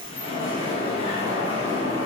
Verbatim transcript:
(no speech)